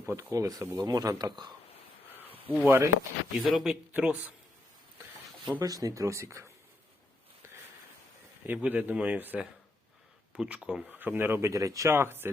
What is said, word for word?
під колесо було. Можна так уварити і зробити трос. Обичний тросик. І буде, думаю, все пучком. Щоб не робити речах.